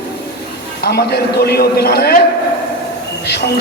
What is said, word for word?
আমাদের দলীয় ব্যানারে